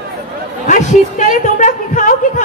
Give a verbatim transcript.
আর শীতকালে তোমরা কি খাও কি খাও